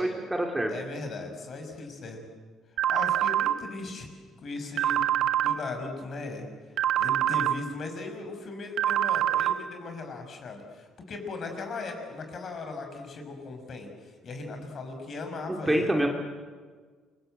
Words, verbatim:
Só isso que o cara serve. É verdade, só isso que ele serve. Ah, eu fiquei muito triste com isso aí do Naruto, né? Ele ter visto, mas aí o filme ele, deu uma, ele me deu uma relaxada. Porque, pô, naquela época, naquela hora lá que ele chegou com o Pen, e a Renata falou que amava. O Pen também.